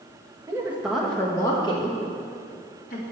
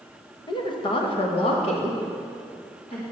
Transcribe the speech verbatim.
I never thought of her walking.